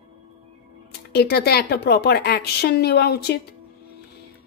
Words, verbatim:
এটাতে একটা proper action নেওয়া উচিত।